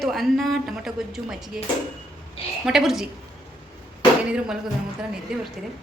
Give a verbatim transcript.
ಅನ್ನ ಟೊಮೊಟೊ ಗೊಜ್ಜು ಮಜ್ಜಿಗೆ ಮೊಟ್ಟೆ ಬುರ್ಜಿ ಏನಿದ್ರು ಮಲಗೋದು ನಮ್ಮ ಥರ ನಿದ್ದೆ ಬರ್ತಿದೆ.